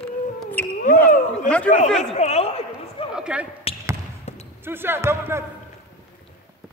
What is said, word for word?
You want one hundred fifty? Let's go. I like it. Let's go. Okay. Two shots, double nothing.